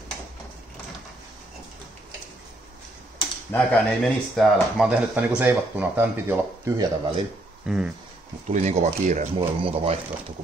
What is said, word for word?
Nääkään ei menisi täällä. Mä oon tehnyt tän niinku seivattuna. Tän piti olla tyhjätä väliin. Mm. Mut tuli niin kova kiire, että mulla ei ollut muuta vaihtoehtoa.